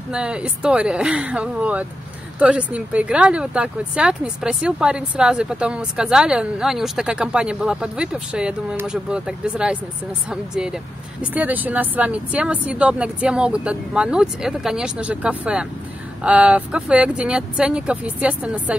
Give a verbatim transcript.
история, вот. Тоже с ним поиграли, вот так вот сяк, не спросил парень сразу, и потом ему сказали, ну, они уже такая компания была подвыпившая, я думаю, им уже было так без разницы на самом деле. И следующая у нас с вами тема съедобная, где могут обмануть, это, конечно же, кафе. В кафе, где нет ценников, естественно,